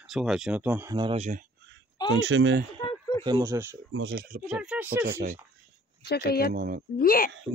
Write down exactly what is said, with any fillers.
Słuchajcie, no to na razie kończymy. Okay, możesz, możesz, poczekaj. Czekaj, ja... moment. Nie!